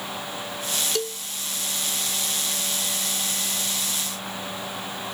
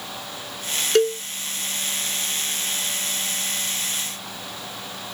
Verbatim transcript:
(no speech)